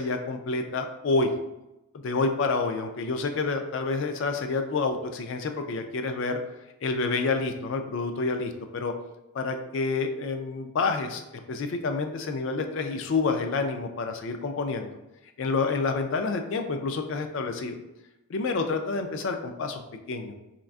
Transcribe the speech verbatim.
ya completa hoy, de hoy para hoy, aunque yo sé que de- tal vez esa sería tu autoexigencia porque ya quieres ver el bebé ya listo, ¿no? El producto ya listo, pero para que em, bajes específicamente ese nivel de estrés y subas el ánimo para seguir componiendo, en, lo- en las ventanas de tiempo incluso que has establecido. Primero, trata de empezar con pasos pequeños.